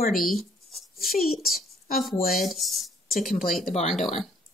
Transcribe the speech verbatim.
forty feet of wood to complete the barn door.